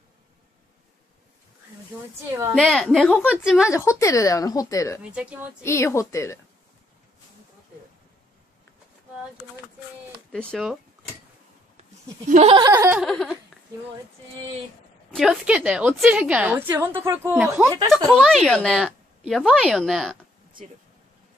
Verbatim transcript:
気持ちいいわ。ね、寝心地マジホテルだよね、ホテル。めっちゃ気持ちいい。いいホテル。わー、気持ちいい。でしょ気持ちいい。気をつけて、落ちるから。落ちる、ほんとこれこう。ね、ほんと怖いよね。やばいよね。落ちる。